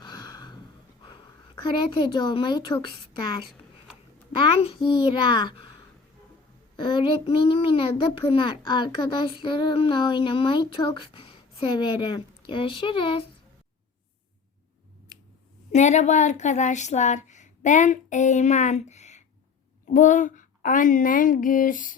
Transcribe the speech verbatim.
karateci olmayı çok ister. Ben Hira. Öğretmenimin adı Pınar. Arkadaşlarımla oynamayı çok severim. Görüşürüz. Merhaba arkadaşlar. Ben Eymen. Bu annem Gülsüm.